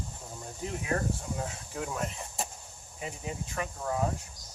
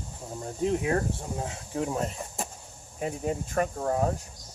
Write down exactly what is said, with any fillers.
What I'm going to do here is I'm going to go to my handy dandy trunk garage.